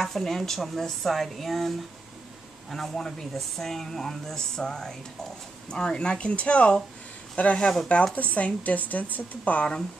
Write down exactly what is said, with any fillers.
half an inch on this side in, and I want to be the same on this side. Alright, and I can tell that I have about the same distance at the bottom.